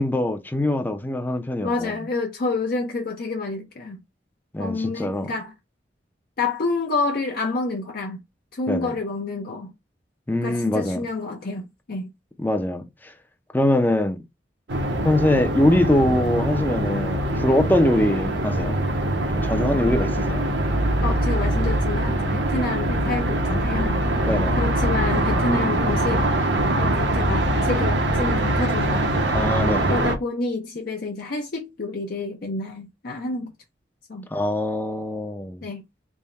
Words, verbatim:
좀 더 중요하다고 생각하는 편이어서. 맞아요. 요- 저 요즘 그거 되게 많이 느껴요. 네, 먹는, 진짜요. 그러니까 나쁜 거를 안 먹는 거랑 좋은 네네. 거를 먹는 거가 음, 진짜 맞아요. 중요한 것 같아요. 네. 맞아요. 그러면은 평소에 요리도 하시면은 주로 어떤 요리 하세요? 자주 하는 요리가 있으세요? 어, 제가 말씀드렸지만 저 베트남에 살고 있잖아요. 네네. 그렇지만 베트남 음식 어, 그렇게 막 즐겨 먹지는 않거든요. 아, 그러다 네네. 보니 집에서 이제 한식 요리를 맨날 하- 하는 거죠. 그래서 아, 네.